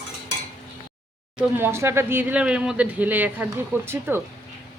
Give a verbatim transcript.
তো মশলাটা দিয়ে দিলাম এর মধ্যে ঢেলে, এক হাত দিয়ে করছি তো